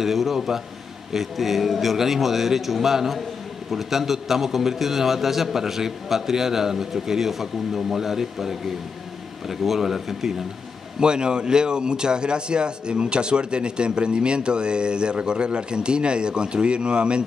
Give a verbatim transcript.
de Europa, este, de organismos de derechos humanos. Por lo tanto, estamos convirtiendo en una batalla para repatriar a nuestro querido Facundo Molares para que, para que vuelva a la Argentina, ¿no? Bueno, Leo, muchas gracias, mucha suerte en este emprendimiento de, de recorrer la Argentina y de construir nuevamente